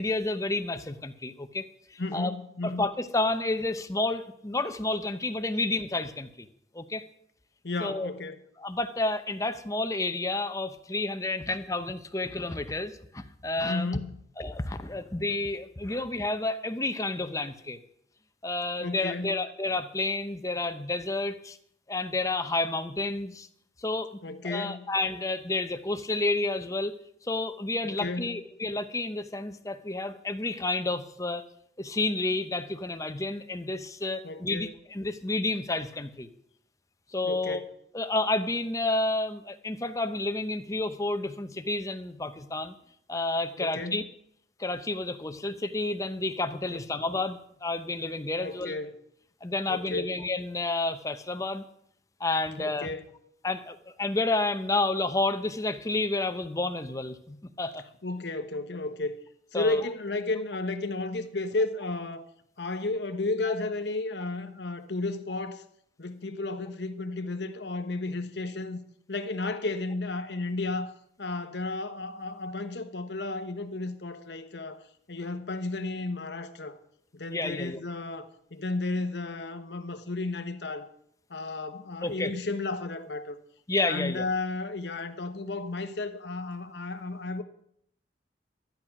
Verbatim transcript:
India is a very massive country, okay? Mm-hmm. Uh, but mm-hmm. Pakistan is a small, not a small country, but a medium-sized country, okay? Yeah, so, okay. Uh, but uh, in that small area of three hundred ten thousand square kilometers, um, mm-hmm. uh, the you know we have uh, every kind of landscape. Uh, okay. There, there are there are plains, there are deserts, and there are high mountains. So okay. uh, and uh, there is a coastal area as well. So we are okay. lucky. We are lucky in the sense that we have every kind of uh, scenery that you can imagine in this uh, okay. medi- in this medium-sized country. So okay. uh, I've been, uh, in fact, I've been living in three or four different cities in Pakistan. Uh, Karachi, okay. Karachi was a coastal city. Then the capital Islamabad. I've been living there as okay. well. And then I've okay. been living in uh, Faisalabad, and. Uh, okay. And and where I am now, Lahore. This is actually where I was born as well. okay, okay, okay, okay. So, so like in like in uh, like in all these places, uh, are you uh, do you guys have any uh, uh, tourist spots which people often frequently visit, or maybe hill stations? Like in our case, in uh, in India, uh, there are a, a bunch of popular you know tourist spots. Like uh, you have Panchgani in Maharashtra. Then yeah, there yeah, is yeah. Uh, then there is uh, Mussoorie, Nainital. Uh, uh, okay. Even Shimla for that matter. Yeah, and, yeah, yeah. Uh, yeah, and talking about myself, uh, I, I, I, I